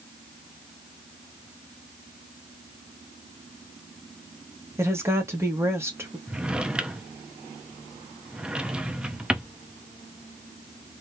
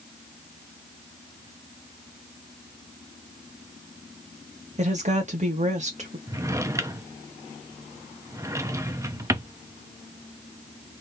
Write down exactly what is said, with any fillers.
It has got to be risked.